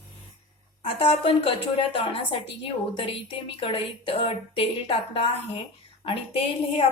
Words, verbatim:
आता आपण कचोऱ्या तळण्यासाठी घेऊ. तर इथे मी कढईत तेल टाकलं आहे आणि तेल हे